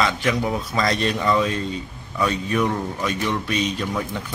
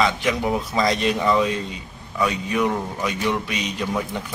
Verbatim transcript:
จังบอกมายังเอาเอาโยลเอาโยลปีจะหมดนัก